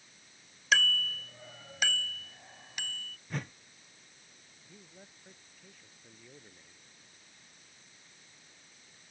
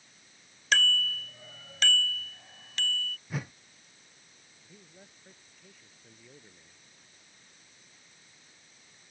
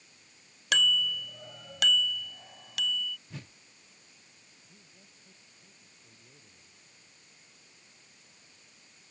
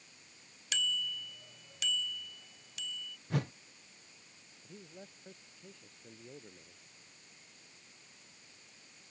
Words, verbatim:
But he was less perspicacious than the older man.